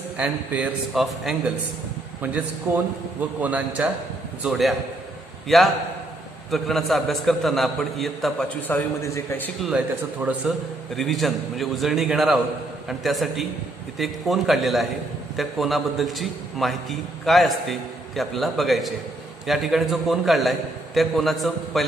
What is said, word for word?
And pairs of angles म्हणजेच कोन व कोनांच्या जोड्या. या प्रकरणाचा अभ्यास करताना आपण इयत्ता पाचवी सहावीमध्ये जे काही शिकलेलो आहे त्याचं थोडंसं रिव्हिजन म्हणजे उजळणी घेणार आहोत आणि त्यासाठी इथे एक कोन काढलेला आहे. त्या कोनाबद्दलची माहिती काय असते ते आपल्याला बघायची आहे. या ठिकाणी जो कोन काढलाय त्या कोनाचं पहिल्या